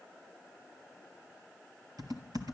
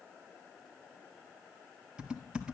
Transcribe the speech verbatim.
(no speech)